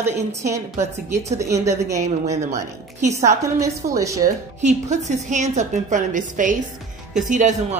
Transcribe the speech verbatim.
other intent but to get to the end of the game and win the money. He's talking to Miss Felicia. He puts his hands up in front of his face because he doesn't want